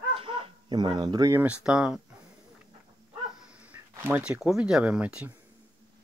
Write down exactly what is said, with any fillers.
I мы на другие места. Мати, ко видяವೆ, мати?